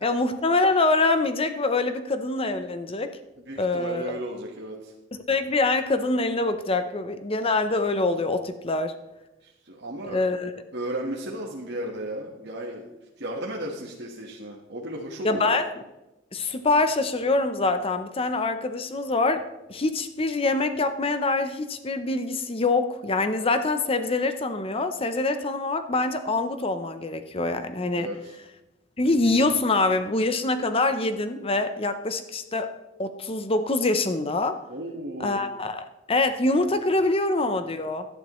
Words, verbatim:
Ya muhtemelen öğrenmeyecek ve öyle bir kadınla evlenecek. Büyük ihtimalle Ee, öyle olacak, evet. Sürekli yani kadının eline bakacak. Genelde öyle oluyor o tipler. Ama Ee, öğrenmesi lazım bir yerde ya. Yani yardım edersin işte eşine. O bile hoş Ya olur. ben süper şaşırıyorum zaten. Bir tane arkadaşımız var. Hiçbir yemek yapmaya dair hiçbir bilgisi yok. Yani zaten sebzeleri tanımıyor. Sebzeleri tanımamak bence angut olman gerekiyor yani. Hani Evet. çünkü yiyorsun abi. Bu yaşına kadar yedin ve yaklaşık işte otuz dokuz yaşında. Ee, Oo. evet, yumurta kırabiliyorum ama diyor.